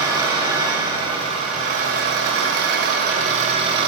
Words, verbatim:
(no speech)